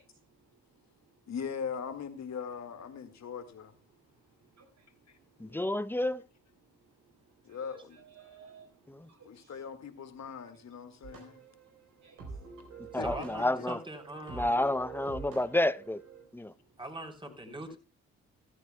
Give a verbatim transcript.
Yeah, I'm in the uh I'm in Georgia. Georgia? Yeah, we, we stay on people's minds, you know what I'm saying? So I no, I learned don't know. something. No, Um, I don't. I don't know about that, but you know. I learned something new